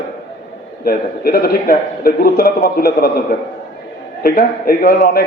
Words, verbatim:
এটা তো ঠিক না, এটা গুরুত্ব না তোমার তুলে ধরা দরকার, ঠিক না? এই কারণে অনেক